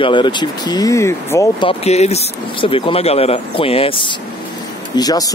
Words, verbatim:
Galera, eu tive que voltar, porque eles, você vê, quando a galera conhece e já